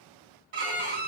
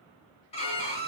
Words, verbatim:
(no speech)